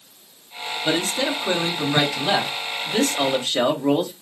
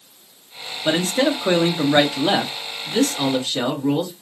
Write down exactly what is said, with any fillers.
But instead of coiling from right to left, this olive shell rolls